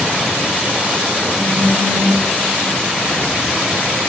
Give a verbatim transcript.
(no speech)